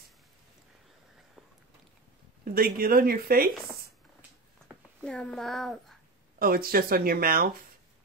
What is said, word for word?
Did they get on your face? No, mouth. Oh, it's just on your mouth?